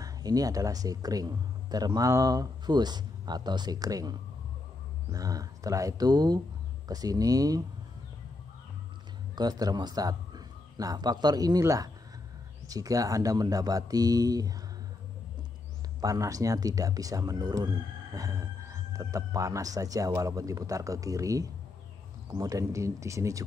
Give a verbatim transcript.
ini adalah sekring, thermal fuse atau sekring. Nah, setelah itu ke sini ke termostat. Nah, faktor inilah jika Anda mendapati panasnya tidak bisa menurun, tetap panas saja walaupun diputar ke kiri. Kemudian di, di sini juga